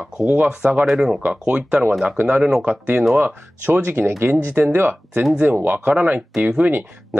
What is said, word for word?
ここが塞がれるのか、こういったのがなくなるのかっていうのは、正直ね、現時点では全然わからないっていう風にな